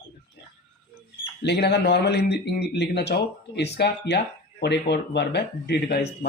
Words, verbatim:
लेकिन अगर नॉर्मल हिंदी लिखना चाहो तो इसका या और एक और वर्ब है डिड का इस्तेमाल